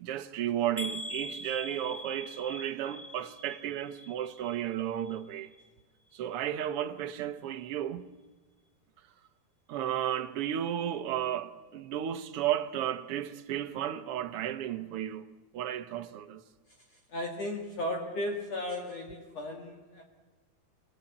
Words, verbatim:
just rewarding. Each journey offer its own rhythm, perspective, and small story along the way. So I have one question for you. Uh, do you uh, do short uh, trips feel fun or tiring for you? What are your thoughts on this? I think short trips are really fun